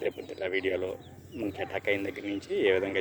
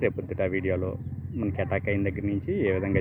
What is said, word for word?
రేపు ఆ వీడియోలో మనకి అటాక్ అయిన దగ్గర నుంచి ఏ విధంగా